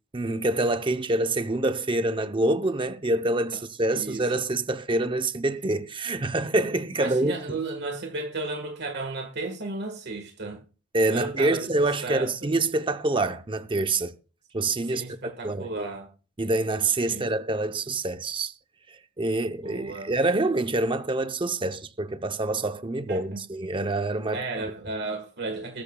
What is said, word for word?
Uhum, que a tela quente era segunda-feira na Globo, né? E a tela de sucessos era Isso. sexta-feira no S B T. Cada Mas um tinha, no no S B T eu lembro que era um na terça e um na sexta. É, Não na era tela de terça, eu acho que era o Cine sucesso. Espetacular, na terça. O Cine Cine Espetacular. espetacular. E daí na sexta era a Sim, tela de sucessos. E, e boa. era realmente, era uma tela de sucessos, porque passava só filme bom, assim. Era, era uma É, época. uh, Fred, aquele